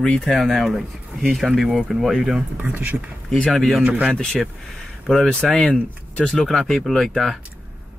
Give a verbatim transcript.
retail now, like he's going to be working. What are you doing? Apprenticeship. He's going to be doing an apprenticeship. But I was saying, just looking at people like that,